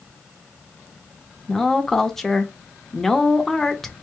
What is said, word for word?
No culture, no art.